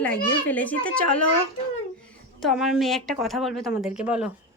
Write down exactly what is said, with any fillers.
লাগিয়েও ফেলেছি। তো চলো, তো আমার মেয়ে একটা কথা বলবে তোমাদেরকে, বলো।